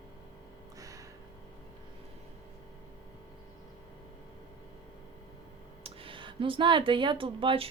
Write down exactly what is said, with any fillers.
Ну, знаєте, я тут бачу